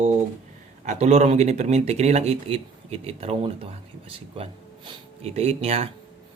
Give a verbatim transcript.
at tulo ra mo gini perminti kini lang eight eight eight eight tarong na to ha kay basig kwan eight eight niya